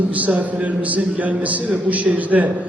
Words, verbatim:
Misafirlerimizin gelmesi ve bu şehirde